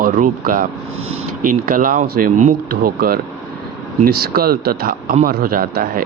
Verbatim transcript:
और रूप का इन कलाओं से मुक्त होकर निष्कल तथा अमर हो जाता है।